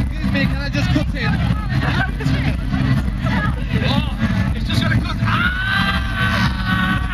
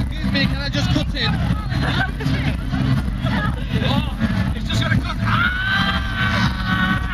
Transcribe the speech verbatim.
Excuse me, can I just cut in? Oh, it's just gonna cut. Ah!